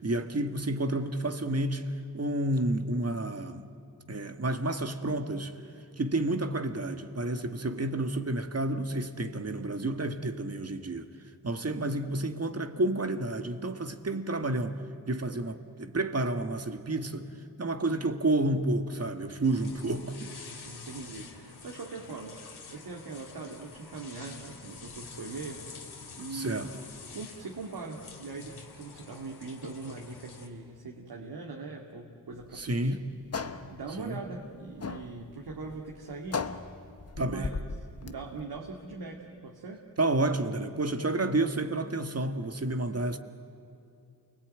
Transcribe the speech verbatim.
E aqui você encontra muito facilmente um, uma, é, umas massas prontas que tem muita qualidade. Parece que você entra no supermercado, não sei se tem também no Brasil, deve ter também hoje em dia, mas você, mas você encontra com qualidade. Então você tem um trabalhão de fazer uma, de preparar uma massa de pizza, é uma coisa que eu corro um pouco, sabe? Eu fujo um pouco. Mas de qualquer forma, esse é o que é notado, para te encaminhar, né? O seu e-mail. Certo. Se compara, e aí você estava me pedindo alguma dica de receita italiana, né? Ou coisa pra Sim. Dá uma Sim. olhada, e, porque agora eu vou ter que sair. Tá bem. Dá, me dá o seu feedback, pode ser? Tá ótimo, Daniel. Poxa, eu te agradeço aí pela atenção, por você me mandar essa.